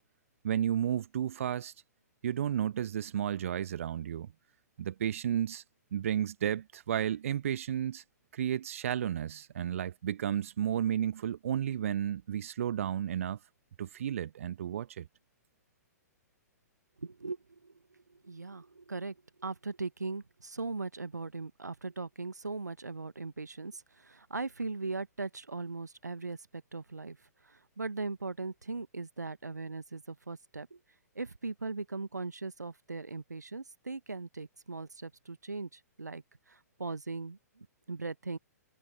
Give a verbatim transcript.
When you move too fast, you don't notice the small joys around you. The patience brings depth, while impatience creates shallowness, and life becomes more meaningful only when we slow down enough to feel it and to watch it. Yeah, correct. After taking so much about him, after talking so much about impatience, I feel we are touched almost every aspect of life. But the important thing is that awareness is the first step. If people become conscious of their impatience, they can take small steps to change, like pausing, breathing,